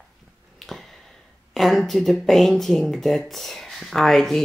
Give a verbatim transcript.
and to the painting that I did